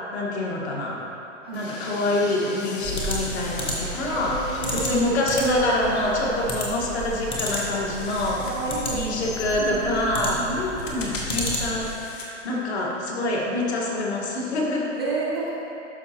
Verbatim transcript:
なんていうのかな、なんか可愛い民宿みたいなのとか、普通に昔ながらのちょっとこうノスタルジックな感じの民宿とか、うん、めっちゃなんかすごいめっちゃ遊びます。えー